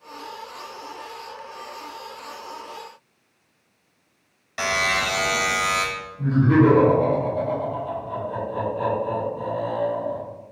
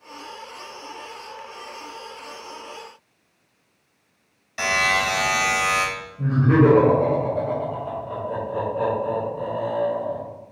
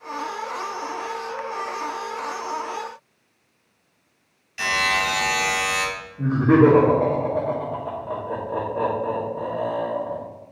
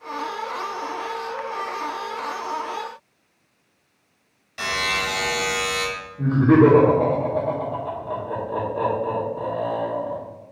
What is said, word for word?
(no speech)